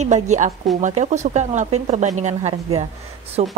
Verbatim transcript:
bagi aku, makanya aku suka ngelakuin perbandingan harga supaya